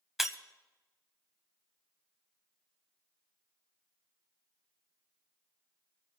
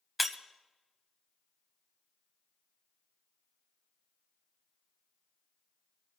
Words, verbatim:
(no speech)